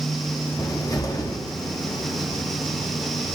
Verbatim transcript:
(no speech)